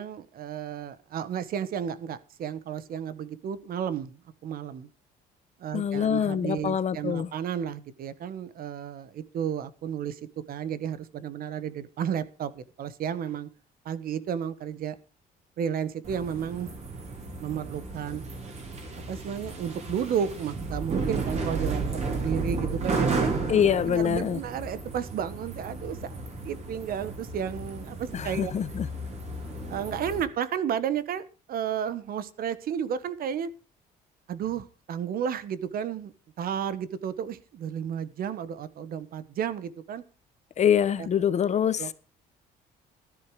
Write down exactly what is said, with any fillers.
eee, oh enggak siang-siang enggak enggak, siang kalau siang nggak begitu, malam, aku malam. Eee, jam Malam, berapa habis lama jam tuh? delapanan lah gitu ya kan, eee, itu aku nulis itu kan, jadi harus benar-benar ada di depan laptop gitu. Kalau siang memang pagi itu emang kerja freelance itu yang memang memerlukan, apa sih namanya, untuk duduk, mak nggak mungkin kan kalau di laptop berdiri gitu kan. Iya bener. Benar-benar itu pas bangun teh aduh sakit pinggang, terus yang apa sih, kayak eee, nggak enak lah kan badannya kan, eee, mau stretching juga kan kayaknya, aduh tanggung lah gitu kan, entar gitu tahu-tahu, ih udah lima jam, aduh atau udah empat jam gitu kan. Iya, duduk terus.